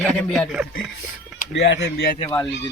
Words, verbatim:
બે હાથે બે હાથે વાલ લીધી